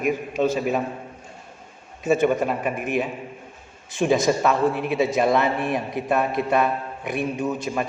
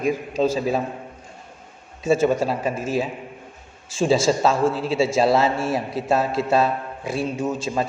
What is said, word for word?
Lalu saya bilang, kita coba tenangkan diri ya. Sudah setahun ini kita jalani yang kita kita rindu, cema